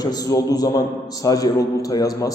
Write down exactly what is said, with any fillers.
Başarısız olduğu zaman sadece Erol Bulut'a yazmaz.